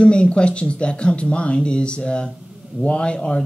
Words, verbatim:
The main questions that come to mind is uh, why are